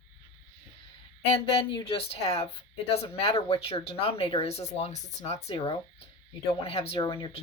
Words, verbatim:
And then you just have, it doesn't matter what your denominator is as long as it's not zero. You don't want to have zero in your